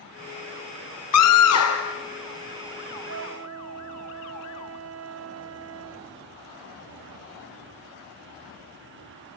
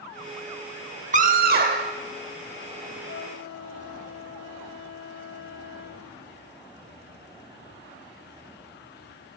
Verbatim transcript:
(no speech)